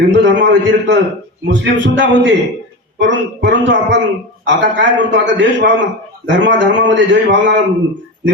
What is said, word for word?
हिंदू धर्माव्यतिरिक्त मुस्लिम सुद्धा होते, परंतु आपण आता काय करतो, आता देश भावना धर्मा धर्मामध्ये देश भावना